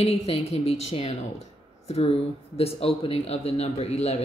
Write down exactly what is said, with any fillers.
anything can be channeled through this opening of the number eleven.